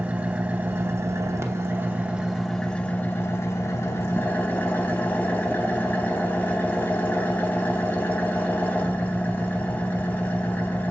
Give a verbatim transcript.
(no speech)